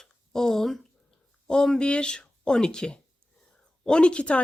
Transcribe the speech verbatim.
on, on bir, on iki. on iki tane